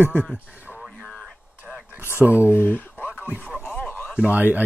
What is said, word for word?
So, you know, I, I